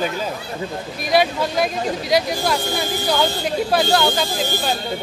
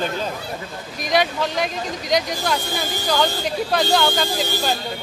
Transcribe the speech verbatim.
विराट भल लगे कि विराट जेहतु आसी ना चहल को देखी पार्लु आउ क्या देखी पार्लु।